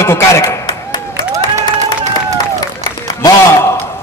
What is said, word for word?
कार्यक्रम म